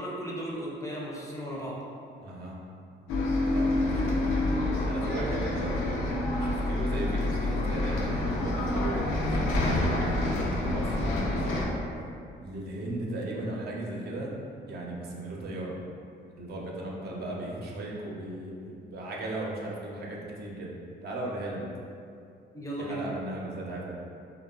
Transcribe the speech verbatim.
كل دول الدايره مرصوصين ورا بعض. الهند تقريبا او حاجه زي كده، يعني مسمينه طياره، اللي هو بيتنقل بقى بيشويك وبعجله ومش عارف ايه وحاجات كتير كده. تعالى اوريها لي. يلا بينا. الحلقه منها بالذات عارفها.